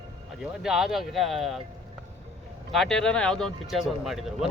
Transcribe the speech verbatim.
ಅದು ಯಾವ್ದು ಕಾಟೇರನ ಯಾವುದೋ ಒಂದು ಪಿಕ್ಚರ್ ಒಂದು ಮಾಡಿದ್ರು.